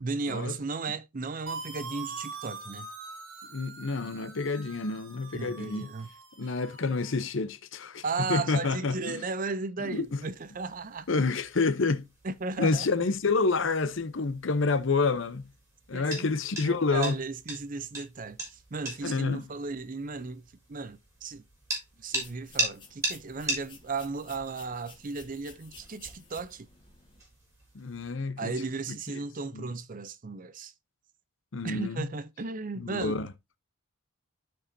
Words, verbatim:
Daniel, isso não é, não é uma pegadinha de TikTok, né? N- Não, não é pegadinha, não, não é Não é pegadinha. pegadinha, não. Na época não existia TikTok. Ah, pode crer, né? Mas e daí? Não existia nem celular assim com câmera boa, mano. Era Esse aqueles detalhe, tijolão. eu esqueci desse detalhe. Mano, finge que ele não falou isso. E, mano, e, tipo, mano, se, você vira e fala, o que que é. Mano, já, a, mo- a, a filha dele já perguntou, o que que é TikTok? É, que Aí ele vira tipo, assim, vocês não estão prontos para essa conversa. Uhum. Mano, Boa.